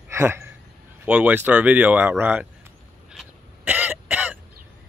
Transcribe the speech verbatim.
What a way to start a video out, right?